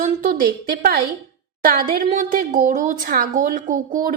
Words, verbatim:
পর্যন্ত দেখতে পাই তাদের মধ্যে গরু, ছাগল, কুকুর,